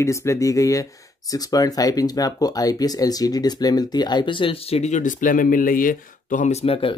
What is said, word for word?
Display दी गई है। Six point five inch में आपको आईपीएस एलसीडी डिस्प्ले मिलती है। आईपीएस एलसीडी जो डिस्प्ले हमें मिल रही है तो हम इसमें